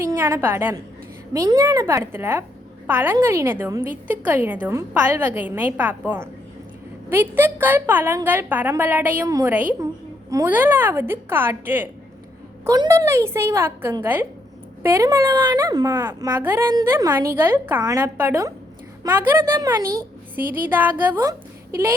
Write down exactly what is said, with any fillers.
விஞ்ஞான பாடம். விஞ்ஞான பாடத்தில் பழங்களினதும் வித்துக்களினதும் பல்வகைமை பார்ப்போம். வித்துக்கள் பழங்கள் பரம்பலடையும் முறை. முதலாவது காற்று. கொண்டுள்ள இசைவாக்கங்கள். பெருமளவான ம மகரந்த மணிகள் காணப்படும். மகரந்த மணி சிறிதாகவும் இல்லை